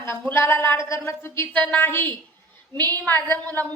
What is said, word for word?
मुलाला लाड करणं चुकीचं नाही. मी माझ्या मुला